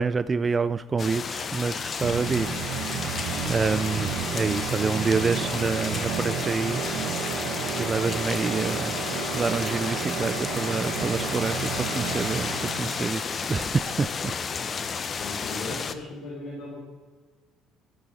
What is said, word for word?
Eu já tive aí alguns convites, mas gostava de ir. Um, é isso, olha, um dia destes de, aparece aí e levas-me aí a dar um giro de bicicleta pela, pelas florestas para conhecer, para conhecer isso.